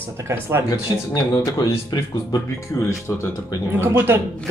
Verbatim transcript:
Такая слабенькая. Горчица? Не, ну такой есть привкус барбекю или что-то такое немного. Ну, как будто